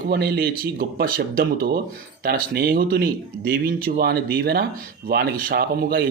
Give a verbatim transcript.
ఎక్కువనే లేచి గొప్ప శబ్దముతో తన స్నేహితుని దీవించు వాని దీవెన వానికి శాపముగా